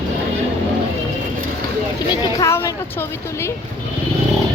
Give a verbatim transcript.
তুমি একটু খাও, আমি একটা ছবি তুলি।